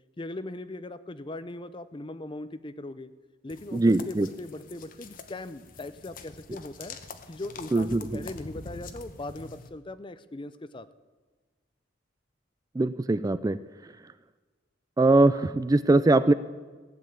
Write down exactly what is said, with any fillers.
कि अगले महीने भी अगर आपका जुगाड़ नहीं हुआ तो आप मिनिमम अमाउंट ही पे करोगे। लेकिन वो जी बढ़ते बढ़ते बढ़ते बढ़ते स्कैम टाइप से आप कह सकते हैं होता है कि जो इंसान को पहले नहीं बताया जाता वो बाद में पता चलता है अपने एक्सपीरियंस के साथ। बिल्कुल सही कहा आपने। अ, जिस तरह से आपने